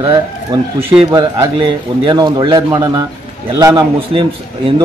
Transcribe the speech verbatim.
ಒಂದು ಖುಷಿ ಬರ ಆಗಲಿ, ಒಂದೇನೋ ಒಂದು ಒಳ್ಳೇದು ಮಾಡೋಣ. ಎಲ್ಲ ನಮ್ಮ ಮುಸ್ಲಿಮ್ಸ್ ಹಿಂದೂ